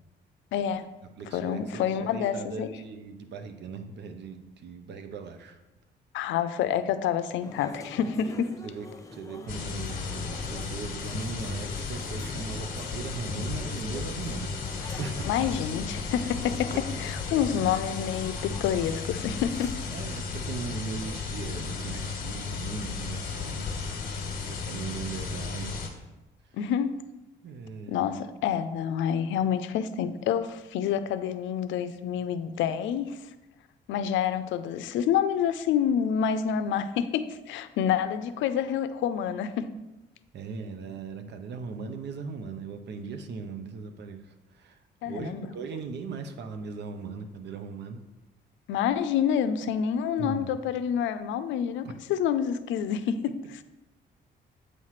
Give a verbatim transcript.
É, A flexão, foram, foi flexão uma é dessas entrada aí. de, de barriga, né? De, de barriga para baixo. Ah, foi, é que eu tava sentada. Você vê, você vê como os professores lá no ensino médio, o professor chamava a carteira feminina e outro nome. Mas, gente, uns nomes meio pitorescos. É, porque não, não existia, não existia muito essa liberdade. Nossa, é, não, aí realmente faz tempo. Eu fiz academia em dois mil e dez, mas já eram todos esses nomes assim, mais normais. Nada de coisa romana. É, era, era cadeira romana e mesa romana. Eu aprendi assim, ó, desses aparelhos. É, Hoje, hoje não. ninguém mais fala mesa romana, cadeira romana. Imagina, eu não sei nem o nome do aparelho normal, imagina com esses nomes esquisitos.